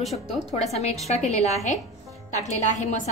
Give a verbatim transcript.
शकतो. थोडासा मी एक्स्ट्रा केलेला आहे. टाकलेला आहे मसाला.